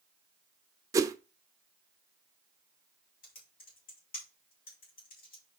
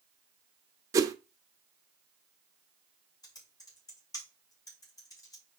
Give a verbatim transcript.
(no speech)